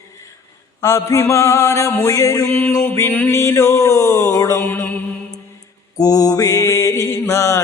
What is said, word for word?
അഭിമാനമുയരുന്നു വിണ്ണിലോളം Kooveri